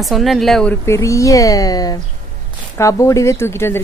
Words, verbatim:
சொன்னேன்ல ஒரு பெரிய கபோர்டவே தூக்கிட்டு வந்திருக்கேன்.